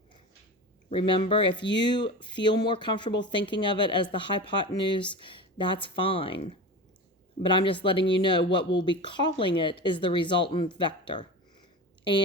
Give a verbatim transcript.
Remember, if you feel more comfortable thinking of it as the hypotenuse, that's fine. But I'm just letting you know what we'll be calling it is the resultant vector.